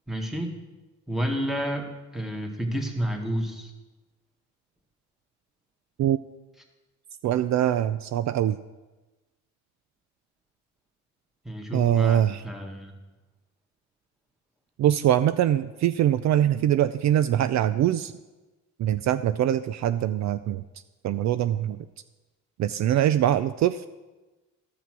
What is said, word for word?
ماشي، ولا آه، في جسم عجوز؟ السؤال ده صعب قوي. يعني شوف بقى آه انت. بص، هو عامة في في المجتمع اللي احنا فيه دلوقتي في ناس بعقل عجوز من ساعة ما اتولدت لحد ما هتموت، فالموضوع ده مرتبط. بس إن أنا أعيش بعقل طفل